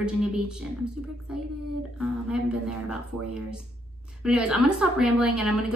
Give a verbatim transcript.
Virginia Beach, and I'm super excited. Um, I haven't been there in about four years. But anyways, I'm gonna stop rambling and I'm gonna go